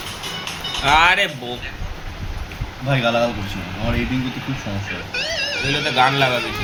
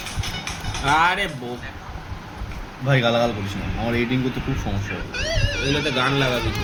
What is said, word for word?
আরে বো ভাই গালাগাল করিস না, আমার এডিটিং করতে খুব সমস্যা হয়। এগুলোতে গান লাগাবি।